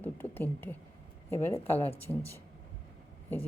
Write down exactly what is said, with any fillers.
দুটো তিনটে, এবারে কালার চেঞ্জ। এই যে